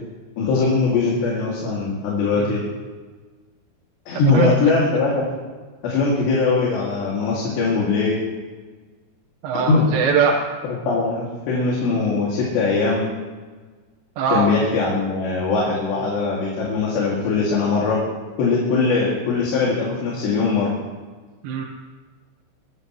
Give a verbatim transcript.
منتظر منه الجزء الثاني اصلا لحد دلوقتي. وافلام ثلاثه افلام كتير قوي على منصه يانجو بلاي. اه زي ايه بقى؟ اتفرجت على فيلم اسمه ست ايام، كان اه بيحكي عن واحد وواحده بيتقابلوا مثلا كل سنه مره، كل كل كل سنه بيتقابلوا في نفس اليوم مره. امم